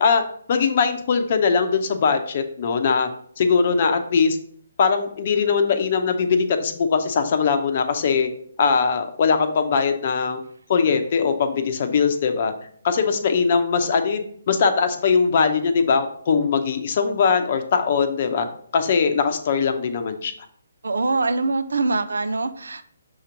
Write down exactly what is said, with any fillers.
Ah, maging mindful ka na lang dun sa budget 'no, na siguro na at least parang hindi rin naman mainam na bibili ka ta's bukas isasangla mo na kasi, ah, wala kang pambayad ng kuryente o pambili sa bills, 'di ba? Kasi mas mainam, mas ano yun, mas tataas pa yung value niya, 'di ba, kung mag-iisang buwan or taon, 'di ba? Kasi naka-store lang din naman siya. Oo, alam mo tama ka 'no.